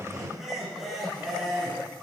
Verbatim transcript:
(no speech)